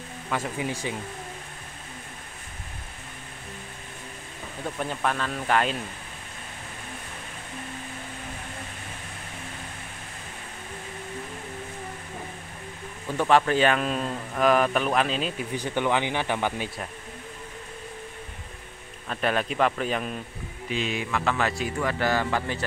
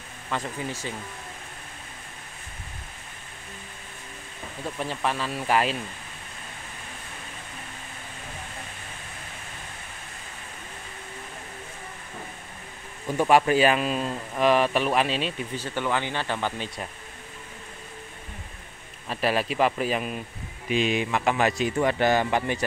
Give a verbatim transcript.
masuk finishing. Untuk penyepanan kain. Untuk pabrik yang uh, teluan ini, divisi teluan ini ada empat meja. Ada lagi pabrik yang di Makam Haji itu ada empat meja